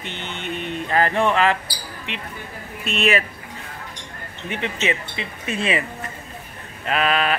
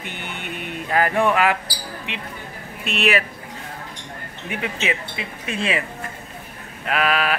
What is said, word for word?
ano, ah, fiftieth. Hindi fiftieth, fifteenth. Ah,